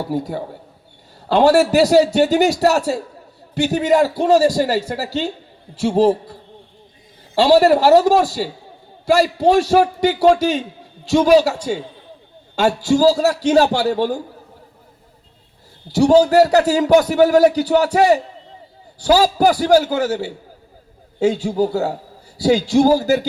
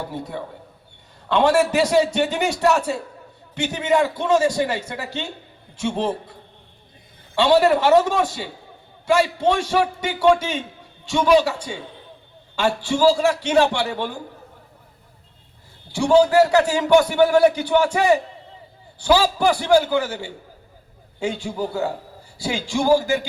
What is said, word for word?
নিতে হবে। আমাদের দেশে যে জিনিসটা আছে পৃথিবীর আর কোনো দেশে নাই, সেটা কি? যুবক। আমাদের ভারতবর্ষে প্রায় পঁয়ষট্টি কোটি যুবক আছে। আর যুবকরা কি না পারে বলুন? যুবকদের কাছে ইম্পসিবল বলে কিছু আছে? সব পসিবল করে দেবে এই যুবকরা। সেই যুবকদেরকে